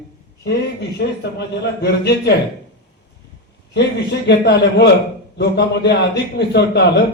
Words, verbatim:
हे विषय समाजाला गरजेचे आहे. हे विषय घेता आल्यामुळं लोकांमध्ये अधिक मिसळता आलं.